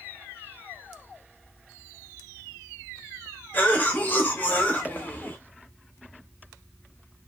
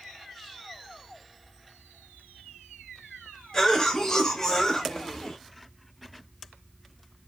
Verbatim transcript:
(no speech)